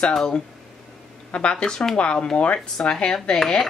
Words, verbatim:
So I bought this from Walmart, so I have that.